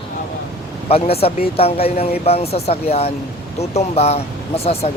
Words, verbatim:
Pag nasabitan kayo ng ibang sasakyan, tutumba, masasagasaan.